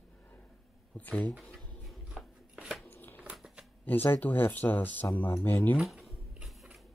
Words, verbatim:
Okay. Inside to have uh, some uh, menu.